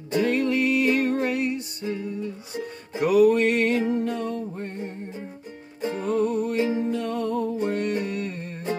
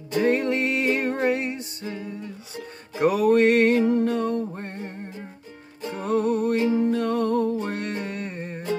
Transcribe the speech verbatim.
Daily races, going nowhere, going nowhere.